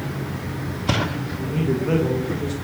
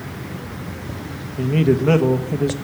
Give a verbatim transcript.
He needed little, but his